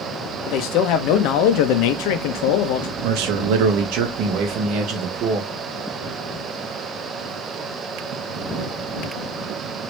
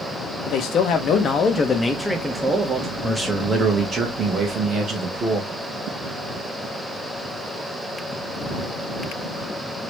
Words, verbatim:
They still have no knowledge of the nature and control of Ultra. Mercer literally jerked me away from the edge of the pool.